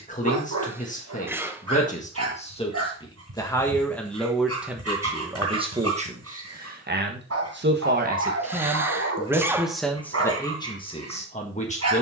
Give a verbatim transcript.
clings to his fate, registers, so to speak, the higher and lower temperature of his fortunes, and, so far as it can, represents the agencies on which